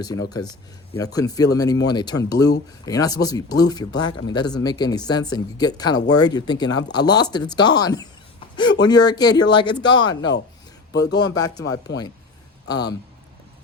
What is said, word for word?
you know, because, you know, I couldn't feel them anymore and they turned blue. And you're not supposed to be blue if you're black. I mean, that doesn't make any sense. And you get kind of worried. You're thinking, I lost it. It's gone. When you're a kid, you're like, it's gone. No. But going back to my point, um,